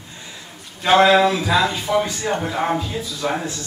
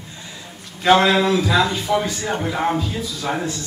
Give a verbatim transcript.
Ich glaube, meine Damen und Herren, ich freue mich sehr, heute Abend hier zu sein. Es ist